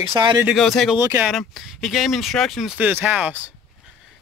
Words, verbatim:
Excited to go take a look at him. He gave me instructions to his house.